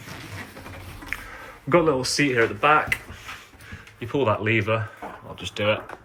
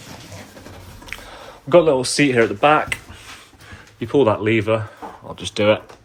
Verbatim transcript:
We've got a little seat here at the back. You pull that lever, I'll just do it.